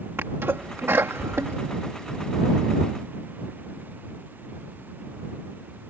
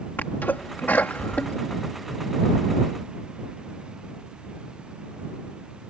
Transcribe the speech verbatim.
(no speech)